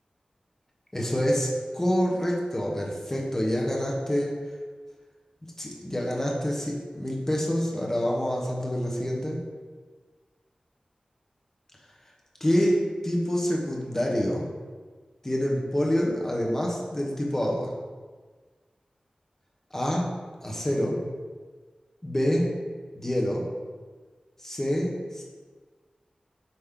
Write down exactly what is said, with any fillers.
Eso es correcto, perfecto. Ya ganaste, sí, ya ganaste sí, mil pesos. Ahora vamos avanzando con la siguiente. ¿Qué tipo secundario tiene el polión además del tipo agua? A, acero. B, hielo. C,